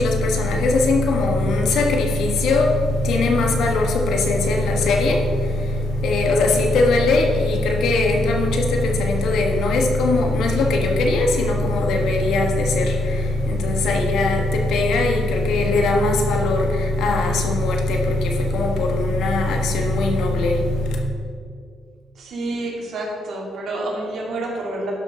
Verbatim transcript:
Los personajes hacen como un sacrificio, tiene más valor su presencia en la serie. Eh, o sea, sí te duele y creo que entra mucho este pensamiento de no es como, no es lo que yo quería, sino como deberías de ser. Entonces ahí ya te pega y creo que le da más valor a su muerte porque fue como por una acción muy noble. Sí, exacto, pero a mí ya muero por ver la